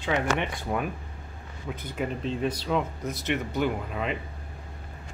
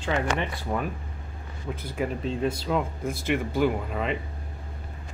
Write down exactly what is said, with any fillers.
Try the next one, which is going to be this. Well, let's do the blue one, all right?